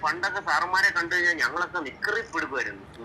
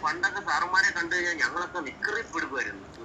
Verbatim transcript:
പണ്ടൊക്കെ സാറന്മാരെ കണ്ടു കഴിഞ്ഞാൽ ഞങ്ങളൊക്കെ നിക്കറി പിടിക്കുമായിരുന്നു.